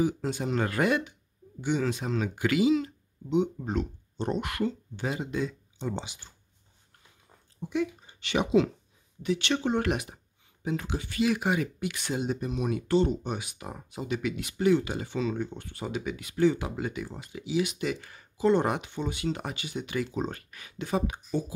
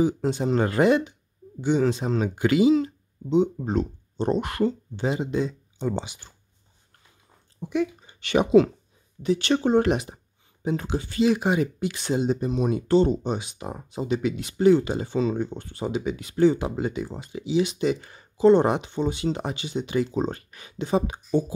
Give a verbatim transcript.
înseamnă red, G înseamnă green, B blue, roșu, verde, albastru. Ok? Și acum, de ce culorile astea? Pentru că fiecare pixel de pe monitorul ăsta sau de pe display-ul telefonului vostru sau de pe display-ul tabletei voastre este colorat folosind aceste trei culori. De fapt, o